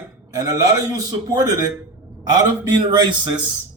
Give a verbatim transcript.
And a lot of you supported it out of being racist